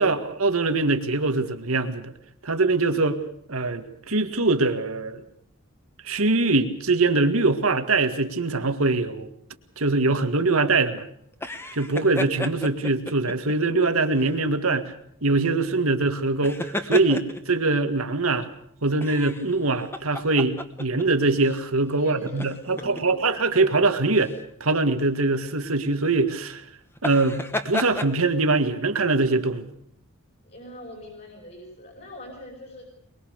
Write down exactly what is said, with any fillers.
道欧洲那边的结构是怎么样子的。他这边就说，呃，居住的区域之间的绿化带是经常会有，就是有很多绿化带的嘛，就不会是全部是居住宅，所以这个绿化带是连绵不断，有些是顺着这个河沟，所以这个狼啊或者那个鹿啊，它会沿着这些河沟啊什么的，它跑跑它它可以跑到很远，跑到你的这个市市区，所以呃不算很偏的地方也能看到这些动物。